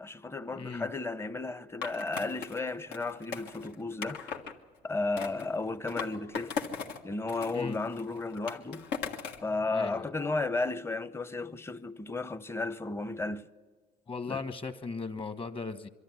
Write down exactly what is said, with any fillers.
عشان خاطر برضه امم الحاجات اللي هنعملها هتبقى اقل شويه، مش هنعرف نجيب الفوتوبوز ده آه، او الكاميرا اللي بتلف، لان هو هو بيبقى امم عنده بروجرام لوحده. ايوه. فاعتقد ان هو هيبقى اقل شويه، ممكن بس يخش في تلتمية وخمسين الف اربعمية الف. والله انا شايف ان الموضوع ده لذيذ.